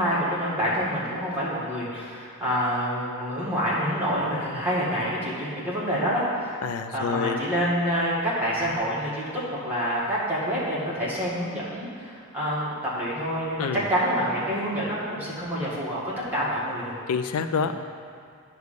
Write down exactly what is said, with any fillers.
Ai cũng luôn bản thân mình cũng hông phải một người, ờ, hướng ngoại, hướng nội để mà hay là ngại nói chuyện về những cái vấn đề đó đó. À, Ờ, mình rồi. chỉ lên, ơ, các mạng xã hội như là YouTube hoặc là các trang web để có thể xem hướng dẫn, ờ, tập luyện thôi, nhưng mà chắc Ừm. chắn là những cái hướng dẫn đó cũng sẽ không bao giờ phù hợp với tất cả mọi người được. Chính xác đó.